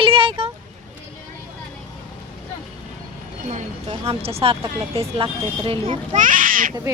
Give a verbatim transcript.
Railway आहे का नाही तर आमच्या सार्थकला तेच लागते रेल्वे.